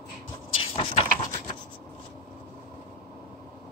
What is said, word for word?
(no speech)